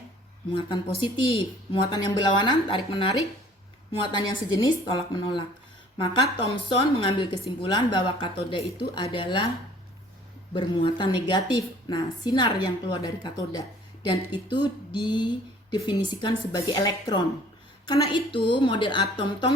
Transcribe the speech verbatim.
muatan positif. Muatan yang berlawanan, tarik-menarik. Muatan yang sejenis, tolak-menolak. Maka Thomson mengambil kesimpulan bahwa katoda itu adalah bermuatan negatif. Nah, sinar yang keluar dari katoda. Dan itu didefinisikan sebagai elektron. Karena itu model atom Thomson